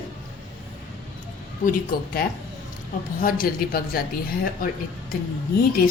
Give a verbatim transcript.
पूरी कुक्ड है और बहुत जल्दी पक जाती है और इतनी टेस्टी